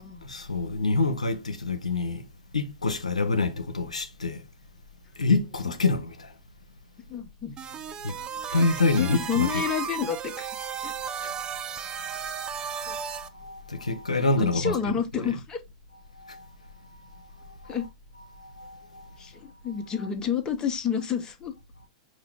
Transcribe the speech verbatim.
そう日本帰ってきた時にいっこしか選べないってことを知ってえいっこだけなのみたいな。いっぱいたいのにそんな選べんだってで結果選んだのが賞なのって思う上達しなさそう